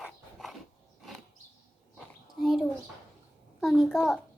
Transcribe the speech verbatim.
ให้ดูตอนนี้ก็